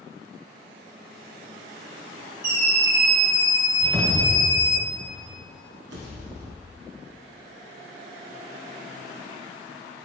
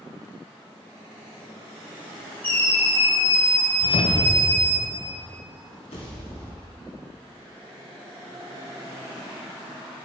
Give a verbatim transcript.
(no speech)